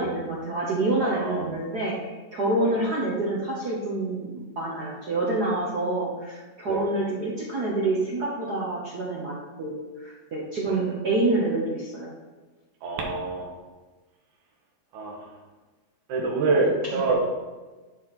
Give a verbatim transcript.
있는 것 같아요. 아직 이혼한 애들은 없는데 결혼을 한 애들은 사실 좀 많아요. 저 여대 나와서 결혼을 좀 일찍 한 애들이 생각보다 주변에 많고 네 지금 애 있는 애들도 있어요. 어. 아. 네, 오늘 대화